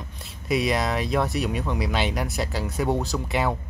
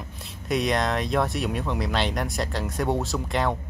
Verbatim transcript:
Thì uh, do sử dụng những phần mềm này nên sẽ cần xê pê u xung cao